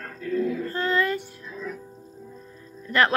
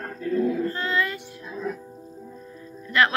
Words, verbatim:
Hush. That